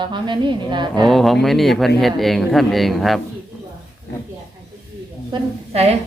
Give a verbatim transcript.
ของแม่นี่นี่ล่ะโอ้ของแม่นี่เพิ่นเฮ็ดเองทำเองครับเพิ่นใส่